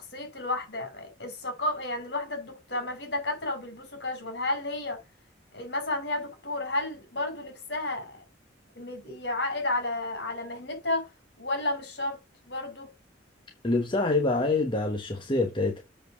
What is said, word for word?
شخصية الواحدة، الثقافة، يعني الواحدة الدكتورة، ما في دكاترة وبيلبسوا كاجوال، هل هي مثلا هي دكتورة هل برضو لبسها عائد على على مهنتها ولا مش شرط برضو؟ لبسها هيبقى عائد على الشخصية بتاعتها.